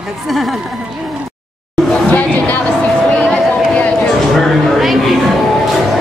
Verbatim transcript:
Judge analysis.